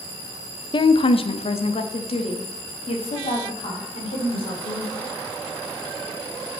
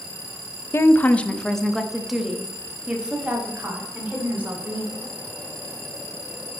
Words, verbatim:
Fearing punishment for his neglected duty, he had slipped out of the cot and hidden himself beneath it.